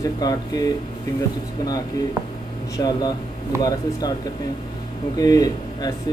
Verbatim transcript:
इसे काट के फिंगर चिप्स बना के इंशाल्लाह दोबारा से स्टार्ट करते हैं, क्योंकि ऐसे